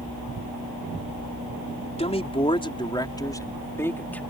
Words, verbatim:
Dummy boards of directors and fake accounts.